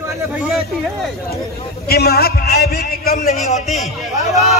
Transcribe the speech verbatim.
कि महक ऐबी की कम नहीं होती।